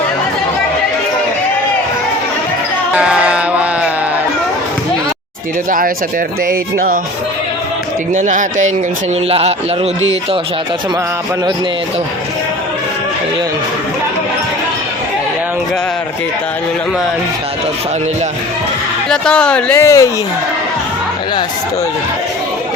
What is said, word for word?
Dito tayo sa thirty-eight, no? Tignan natin kung saan yung la laro dito. Shoutout sa mga kapanood nito. Ayun. Ayanggar, kita nyo naman. Shoutout sa kanila. Wala to, lay! Alas, tol.